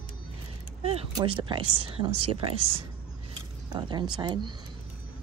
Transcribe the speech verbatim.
Eh, where's the price? I don't see a price. Oh, they're inside.